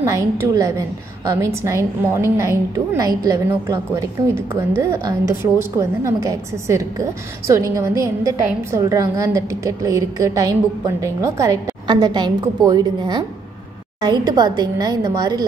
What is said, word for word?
nine to eleven uh, means nine morning nine to night eleven o'clock வரைக்கும் இதுக்கு வந்து இந்த ஃப்ளோர்ஸ்க்கு வந்து நமக்கு access இருக்கு. ஸோ நீங்கள் வந்து எந்த டைம் சொல்கிறாங்க அந்த டிக்கெட்டில் இருக்குது டைம் புக் பண்ணுறீங்களோ கரெக்டாக அந்த டைமுக்கு போயிடுங்க. நைட்டு பார்த்தீங்கன்னா இந்த மாதிரி